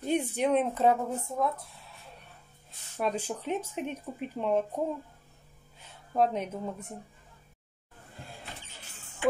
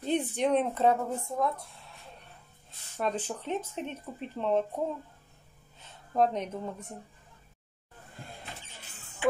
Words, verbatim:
И сделаем крабовый салат. Надо еще хлеб сходить купить, молоко. Ладно, иду в магазин.